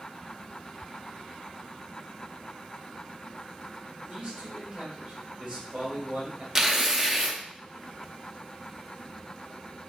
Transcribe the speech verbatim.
These two encounters, this falling one and